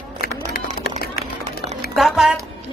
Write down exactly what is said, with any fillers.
Dapat